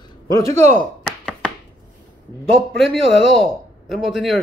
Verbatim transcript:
Bueno, chicos, dos premios de dos. Hemos tenido el